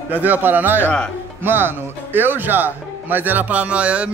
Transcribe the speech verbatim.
Já deu a paranoia? Já. Mano, eu já, mas era paranoia